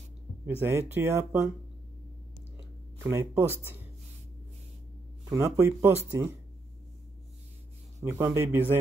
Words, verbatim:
Meza yetu hapa tunaiposti. Tunapoiposti ni kwamba hii bidhaa